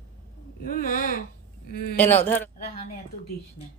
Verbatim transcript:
মামা এ নাও ধরো। আরে হানে এত দিস না।